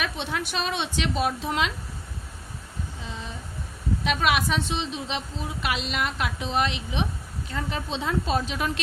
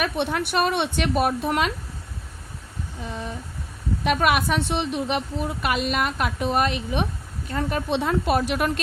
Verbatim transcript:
প্রধান শহর হচ্ছে বর্ধমান, তারপর আসানসোল, দুর্গাপুর, কালনা, কাটোয়া, এগুলো এখানকার প্রধান পর্যটন